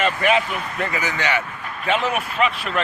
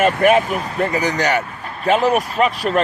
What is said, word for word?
Our bathroom's bigger than that. That little structure right